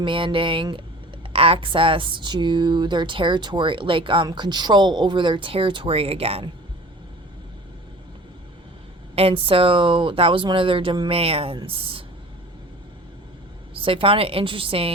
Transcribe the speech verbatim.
demanding access to their territory, like um, control over their territory again. And so that was one of their demands. So I found it interesting